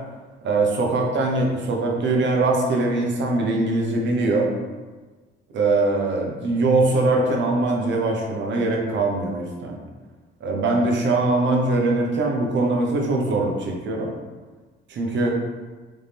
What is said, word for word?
E, sokaktan sokakta yürüyen rastgele bir insan bile İngilizce biliyor. E, Yol sorarken Almanca'ya başvurmana gerek kalmıyor o yüzden. E, ben de şu an Almanca öğrenirken bu konuda mesela çok zorluk çekiyorum. Çünkü